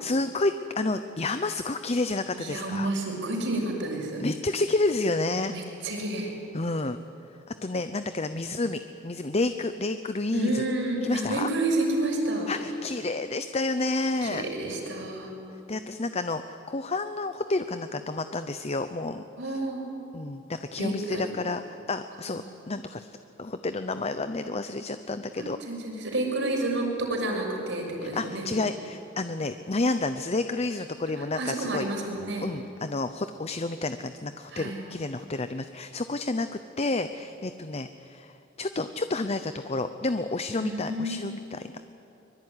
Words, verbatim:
すごいあの山すごく綺麗じゃなかったですか？山すごい綺麗かったです。めちゃくちゃ綺麗ですよね。めっちゃ綺麗。うん。あとね、なんだっけな、湖、湖、レイク、レイクルイーズ。来ました？レイクルイーズ行きました。あ、綺麗でしたよね。綺麗でした。で、私なんかあの湖畔のホテルかなんか泊まったんですよ。もう、うん、なんか清水寺から、あ、そう、なんとかホテルの名前がね忘れちゃったんだけど。レイクルイーズのとこじゃなくて。あ、違い。あのね、悩んだんです。レイクルイーズのところにもなんかすごい、うん、あのお城みたいな感じ、なんかホテル、綺麗なホテルあります。そこじゃなくて、えっとね、ちょっとちょっと離れたところ、でもお城みたい、お城みたいな